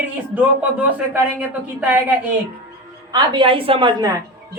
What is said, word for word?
इस दो को दो से करेंगे तो कितना आएगा? एक। अब यही समझना है।